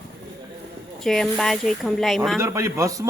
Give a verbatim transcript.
જય અંબાજી ખંભલાઈમાં. અંદર પછી ભસ્મ